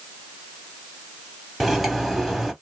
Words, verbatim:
(no speech)